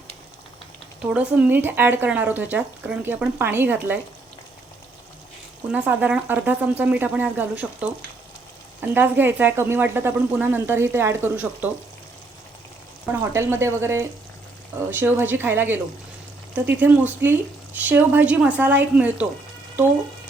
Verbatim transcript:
थोडंसं मीठ ॲड करणार आहोत ह्याच्यात, कारण की आपण पाणी घातलं आहे. पुन्हा साधारण अर्धा चमचा मीठ आपण यात घालू शकतो. अंदाज घ्यायचा आहे, कमी वाटलं तर आपण पुन्हा नंतरही ते ॲड करू शकतो. पण हॉटेलमध्ये वगैरे शेवभाजी खायला गेलो तर तिथे मोस्टली शेवभाजी मसाला एक मिळतो, तो